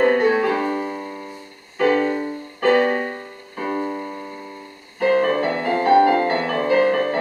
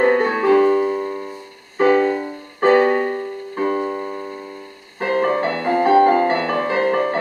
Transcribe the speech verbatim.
(no speech)